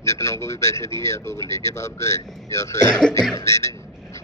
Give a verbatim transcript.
जितनों को भी पैसे दिए या तो वो लेके भाग गए या फिर लेने